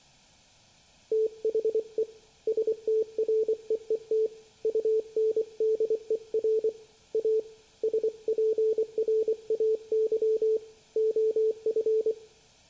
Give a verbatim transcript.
(no speech)